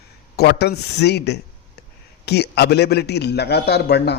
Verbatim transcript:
cotton seed की availability लगातार बढ़ना